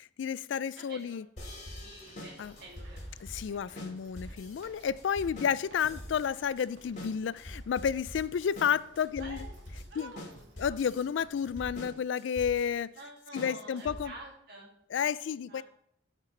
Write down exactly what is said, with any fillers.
Di restare soli a sì, ua filmone, filmone. E poi mi piace tanto la saga di Kill Bill, ma per il semplice fatto che l sì, oddio con Uma Thurman, quella che si veste un po' co eh sì, di que